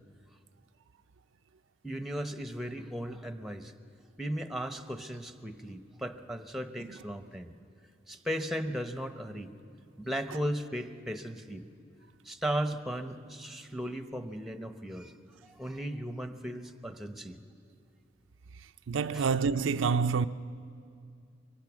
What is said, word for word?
Universe is very old and wise. We may ask questions quickly, but answer takes long time. Space-time does not hurry. Black holes wait patiently. Stars burn slowly for millions of years. Only human feels urgency. That urgency comes from